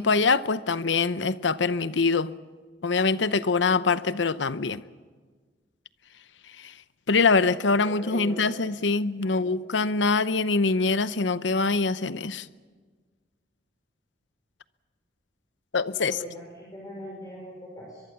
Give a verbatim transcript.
para allá, pues también está permitido. Obviamente te cobran aparte, pero también. Pero y la verdad es que ahora mucha gente hace así, no buscan nadie ni niñera, sino que van y hacen eso. Entonces,